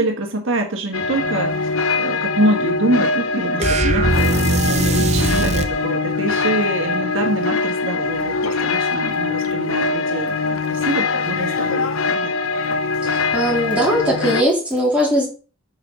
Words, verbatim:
деле красота- это же не только, э, как многие думают, ну, блин, это какое-то. Это еще и элементарный маркер здоровья. Просто обычно мы воспринимаем людей как красивых, а более здоровых. Ам, да, так и есть, но важно